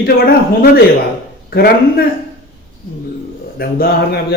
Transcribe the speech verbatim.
ඊට වඩා හොඳ දේවල් කරන්න දැන් උදාහරණයක්